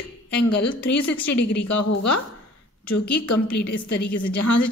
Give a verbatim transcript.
angle तीन सौ साठ डिग्री का होगा, जो कि कंप्लीट इस तरीके से जहाँ से